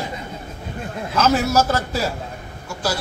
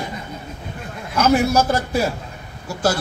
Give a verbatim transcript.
हम हिम्मत रखते हैं। गुप्ता जी।